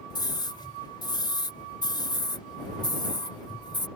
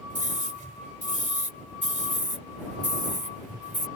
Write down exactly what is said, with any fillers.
(no speech)